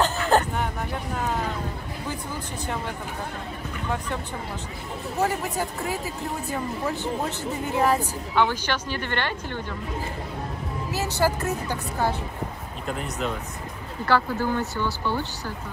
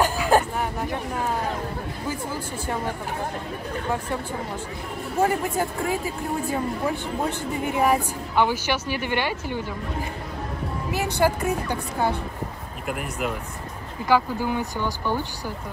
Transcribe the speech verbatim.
наверное, быть лучше, чем в этом году. Во всем, чем можно. Более быть открыты к людям, больше, больше доверять. А вы сейчас не доверяете людям? Меньше открыты, так скажем. Никогда не сдаваться. И как вы думаете, у вас получится это?